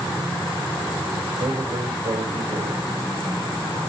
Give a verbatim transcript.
Todo bem pode vir.